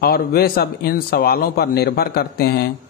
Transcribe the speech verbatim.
और वे सब इन सवालों पर निर्भर करते हैं